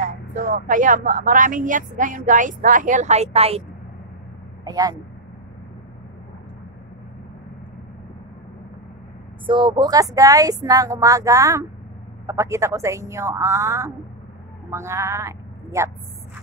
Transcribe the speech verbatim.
So, kaya maraming yachts ngayon guys dahil high tide. Ayan. So, bukas guys ng umaga, papakita ko sa inyo ang mga yachts.